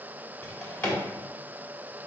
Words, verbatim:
(no speech)